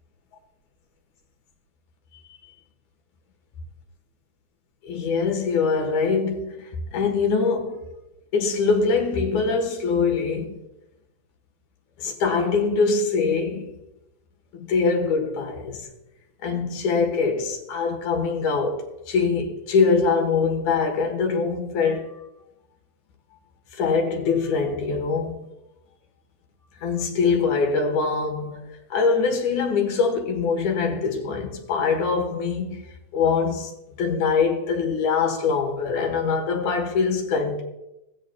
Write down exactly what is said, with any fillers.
Yes, you are right. And you know, it's look like people are slowly starting to say their goodbyes, and jackets are coming out, che- chairs are moving back, and the room felt felt different, you know, and still quite a warm. I always feel a mix of emotion at this point. Part of me wants the night to last longer, and another part feels content